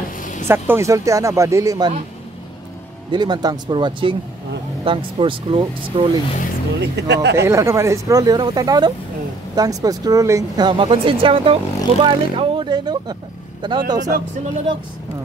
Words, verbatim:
Saktong isulti ana ba dili man dili man thanks for watching. Thanks for scro scrolling. Scrolling. Oh, kailan naman i-scroll, di ba mo tanaw no? Thanks for scrolling. Makonsensya mo to. Mubalik ako din no. Tanaw to sa. Sino lodoks?